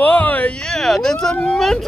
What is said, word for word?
Oh yeah, that's a mental